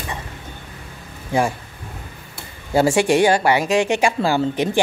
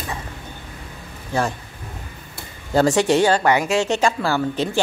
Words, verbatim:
Rồi. Giờ mình sẽ chỉ cho các bạn cái cái cách mà mình kiểm tra